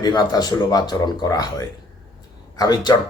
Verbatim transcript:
বিমাতা সুলভ আচরণ করা হয়। আমি চট্ট